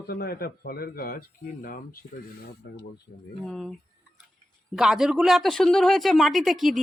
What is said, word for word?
না এটা ফলের গাছ, কি নাম ছিল যেন আপনাকে বলছি আমি। গাজরগুলো এত সুন্দর হয়েছে মাটিতে কি